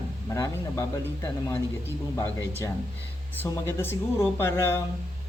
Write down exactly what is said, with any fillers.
Maraming nababalita ng mga negatibong bagay dyan. So maganda siguro para